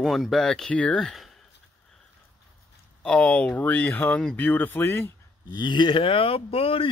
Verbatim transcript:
One back here, all rehung beautifully. Yeah, buddy.